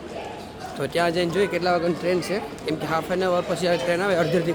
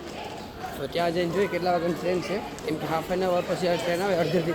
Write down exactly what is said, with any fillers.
તો ત્યાં જઈને જોઈએ કેટલા વાગ્યાની ટ્રેન છે, કેમ કે હાફ એન અવર પછી આ ટ્રેન આવે અડધી